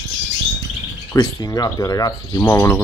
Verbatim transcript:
Questi in gabbia, ragazzi, si muovono